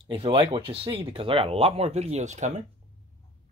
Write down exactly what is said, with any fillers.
If you like what you see, because I got a lot more videos coming,